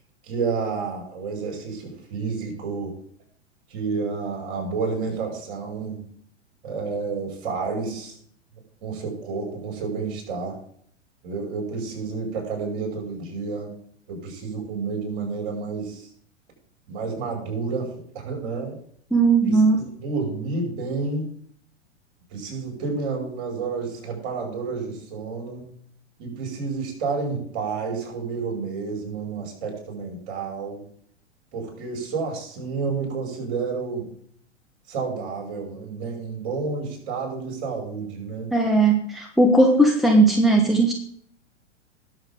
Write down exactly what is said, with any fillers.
que a, o exercício físico, que a, a boa alimentação é, faz com o seu corpo, com o seu bem-estar. Eu, eu preciso ir para a academia todo dia, eu preciso comer de maneira mais, mais madura, né? Uhum. Preciso dormir bem, preciso ter minha, minhas horas reparadoras de sono e preciso estar em paz comigo mesmo, no aspecto mental, porque só assim eu me considero saudável, né? Em bom estado de saúde, né? É, o corpo sente, né? Se a gente